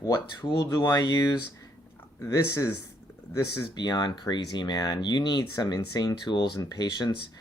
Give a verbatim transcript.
What tool do I use? This is this is beyond crazy, man. You need some insane tools and patience